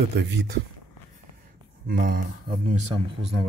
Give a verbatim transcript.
Это вид на одну из самых узнаваемых